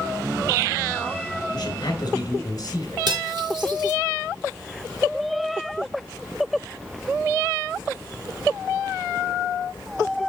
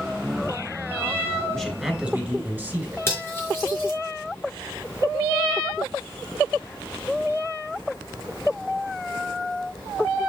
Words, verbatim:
Meow. We should act as we do in Sealand. Meow. Meow. Meow.